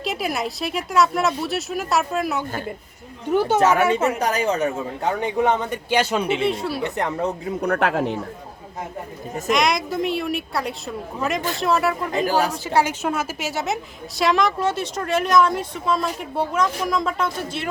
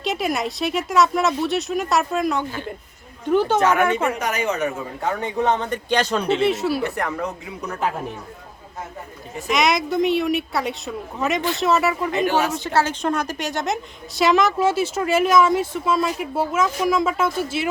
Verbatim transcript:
কেটে নাই, সেই ক্ষেত্রে আপনারা বুঝে শুনে তারপরে নক দিবেন, দ্রুত অর্ডার করেন, তারাই অর্ডার করবেন, কারণ এগুলো আমাদের ক্যাশ অন ডেলিভারি, ঠিক আছে, আমরা অগ্রিম কোনো টাকা নেই না, ঠিক আছে। একদমই ইউনিক কালেকশন, ঘরে বসে অর্ডার করবেন, ঘরে বসে কালেকশন হাতে পেয়ে যাবেন। শ্যামা cloth store, railway army super market, Bogura. Phone নাম্বারটা হচ্ছে জিরো